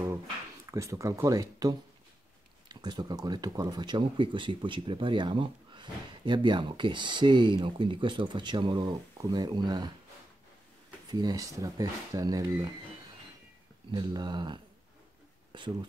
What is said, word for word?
questo calcoletto. Questo calcoletto qua lo facciamo qui, così poi ci prepariamo, e abbiamo che seno, quindi questo facciamolo come una finestra aperta nel, nella soluzione